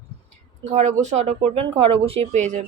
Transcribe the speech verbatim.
ঘরে বসে অর্ডার করবেন, ঘরে বসেই পেয়ে যাবেন।